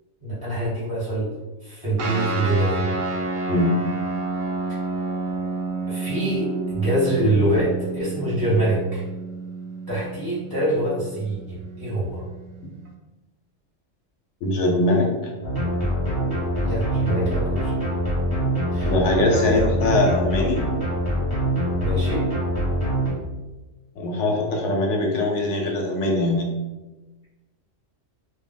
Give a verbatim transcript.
لا، انا هديك بقى سؤال في البيزنس وكده برضه. مم. في جذر للغات اسمه الجرمانيك، تحتيه ثلاث لغات اساسيين، ايه هم؟ جرمانيك. يا جرمانيك لانجوج. هجاس يعني تحتها ألماني. ماشي. وبحاول أفكر في ألمانيا بيتكلموا إيه تاني غير الألماني يعني.